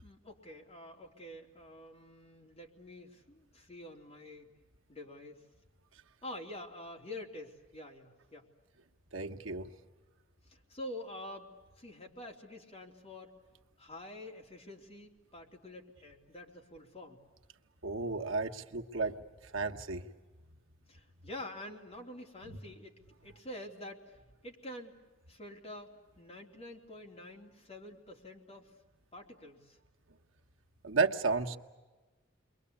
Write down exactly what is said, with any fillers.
Mm, Okay, uh, okay. Um, let me s- see on my device. Oh, yeah. Uh, here it is. Yeah, yeah, yeah. Thank you. So, uh, see, HEPA actually stands for High Efficiency Particulate Air. That's the full form. Oh, it's look like fancy. Yeah, and not only fancy, it it says that it can filter ninety-nine point nine seven percent of particles. That sounds